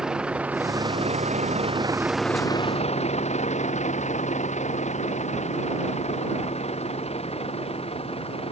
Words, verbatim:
(no speech)